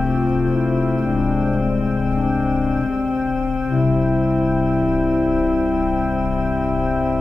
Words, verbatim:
(no speech)